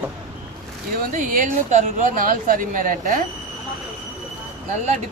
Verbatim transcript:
இது வந்து ஏழுநூத்தி அறுபது ரூபா நாலு சாரி மேரேட்ட நல்லா